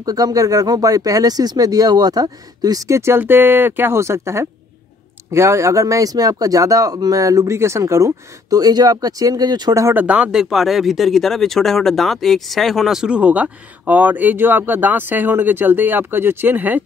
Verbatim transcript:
कम करके रखा हूँ, पहले से इसमें दिया हुआ था, तो इसके चलते क्या हो सकता है, क्या अगर मैं इसमें आपका ज़्यादा लुब्रिकेशन करूं तो ये जो आपका चेन के जो छोटा छोटा दांत देख पा रहे हैं भीतर की तरफ, ये छोटा छोटा दांत एक क्षय होना शुरू होगा, और ये जो आपका दांत क्षय होने के चलते ये आपका जो चेन है